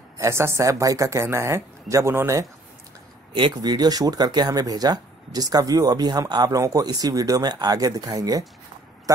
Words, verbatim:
ऐसा सैफ भाई का कहना है, जब उन्होंने एक वीडियो शूट करके हमें भेजा, जिसका व्यू अभी हम आप लोगों को इसी वीडियो में आगे दिखाएंगे।